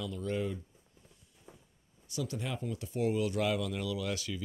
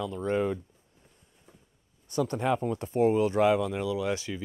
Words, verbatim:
on the road. Something happened with the four-wheel drive on their little S U V.